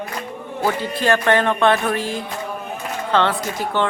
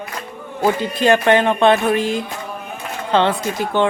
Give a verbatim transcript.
অতিথি আপ্যায়নৰ পৰা ধৰি সাংস্কৃতিকৰ